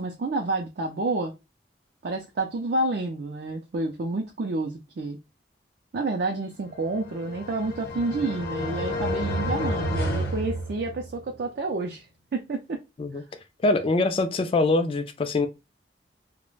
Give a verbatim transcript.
Mas quando a vibe tá boa, parece que tá tudo valendo, né? Foi, foi muito curioso, porque, na verdade, nesse encontro eu nem tava muito afim de ir, né? E aí eu acabei indo e amando. Eu conheci a pessoa que eu tô até hoje. Uhum. Cara, engraçado que você falou de, tipo assim,